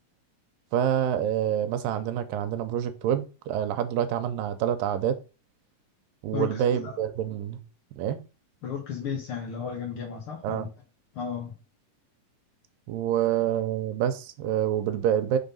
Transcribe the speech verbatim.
فمثلا عندنا كان عندنا بروجكت ويب، لحد دلوقتي عملنا ثلاث أعداد، ورك والباقي سبيس ب- ده، بن إيه؟ الورك سبيس يعني اللي هو اللي جنب الجامعة صح؟ آه. اه. وبس، آه، وبالباقي الباقي